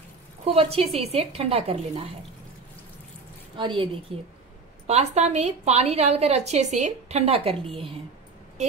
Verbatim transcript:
खूब अच्छे से इसे ठंडा कर लेना है। और ये देखिए पास्ता में पानी डालकर अच्छे से ठंडा कर लिए हैं।